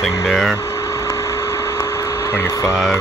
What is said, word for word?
thing there. twenty-five.